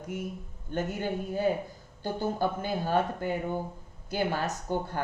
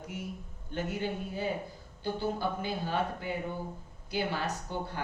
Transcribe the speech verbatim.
की लगी रही है तो तुम अपने हाथ पैरों के मांस को खा